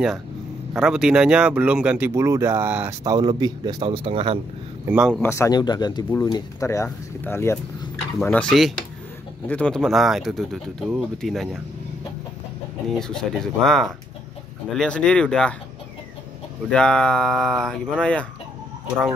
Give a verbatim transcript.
Karena betinanya belum ganti bulu udah setahun lebih, udah setahun setengahan. Memang masanya udah ganti bulu nih. Bentar ya, kita lihat gimana sih. Nanti teman-teman, nah itu tuh, tuh tuh tuh betinanya. Ini susah di zoom. Nah, Anda lihat sendiri udah, udah gimana ya? Kurang